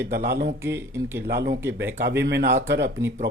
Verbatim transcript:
दलालों के, इनके लालों के बहकावे में ना आकर अपनी